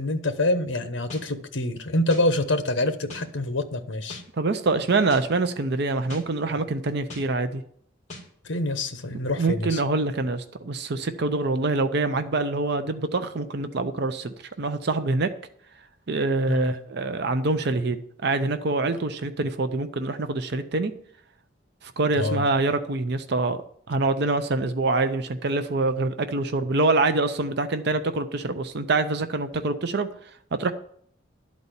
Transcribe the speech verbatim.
ان انت فاهم يعني هتطلب كتير، انت بقى وشطارتك عرفت تتحكم في بطنك ماشي. طب يا اسطى اشمعنى اشمعنى اسكندريه؟ ما احنا ممكن نروح اماكن تانية كتير عادي. فين يا اسطى؟ طيب نروح فين يا ممكن اسطى؟ اقول لك انا يا اسطى، بس سكه ودغري والله، لو جايه معاك بقى اللي هو دب طخ، ممكن نطلع بكره راس سدر. انا واحد صاحبي هناك، آه، آه، عندهم شاليهين، قاعد هناك هو وعيلته، والشاليه التاني فاضي، ممكن نروح ناخد الشاليه التاني في قريه اه. اسمها يارا كوين يا اسطى. هنقعد لنا مثلا اسبوع عادي، مش هنكلف غير الاكل وشرب اللي هو العادي اصلا بتاعك انت، هنا بتاكل وبتشرب، اصلا انت قاعد في سكن وبتاكل وبتشرب. هتروح